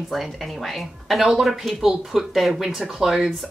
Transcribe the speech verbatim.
Queensland anyway. I know a lot of people put their winter clothes